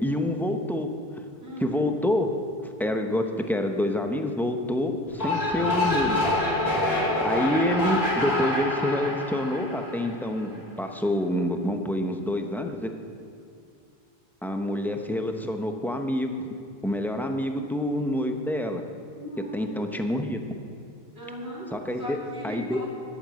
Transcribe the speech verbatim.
e um voltou. Que voltou, era igual que eram dois amigos, voltou sem ser um dele. Aí ele, depois ele se relacionou, até então passou, um, vamos pôr uns dois anos, a mulher se relacionou com o amigo, o melhor amigo do noivo dela, que até então tinha morrido. Só que aí, aí